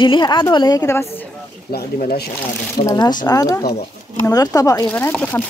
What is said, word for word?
دي ليها قاعدة ولا هي كده بس؟ لا دي ملهاش قاعدة. ملهاش قاعدة؟ من غير طبق. من غير طبق يا بنات بخمسين